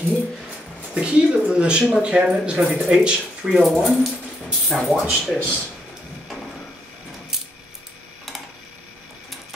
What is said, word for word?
The key to the Schindler cabinet is going to be the H three oh one. Now watch this.